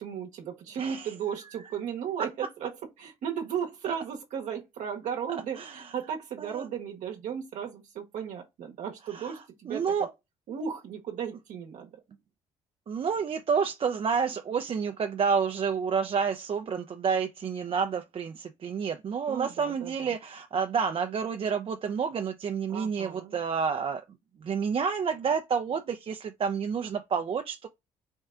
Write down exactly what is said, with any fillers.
Почему у тебя? Почему ты дождь упомянула? Я сразу надо было сразу сказать про огороды, а так с А. огородами и дождем сразу всё понятно, да, что дождь у тебя- это как Ну ух, никуда идти не надо. Ну, не то что, знаешь, осенью, когда уже урожай собран, туда идти не надо, в принципе, нет. Но Ну на да, самом да-да. деле, а, да, на огороде работы много, но тем не менее, вот, Ага. а, для меня иногда это отдых, если там не нужно полоть что